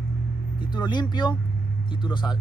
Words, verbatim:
Título limpio, título sal.